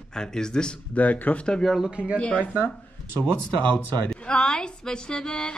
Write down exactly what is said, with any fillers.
And is this the kofta we are looking at yes. right now? So what's the outside? Rice, vegetable,